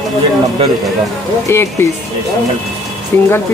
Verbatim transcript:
ये नब्बे रुपये का एक पीस सिंगल पीस।